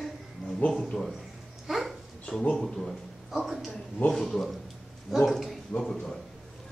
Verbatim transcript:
Locutor. Hã? Sou locutor. Locutor. Locutor. Locutor. Locutor.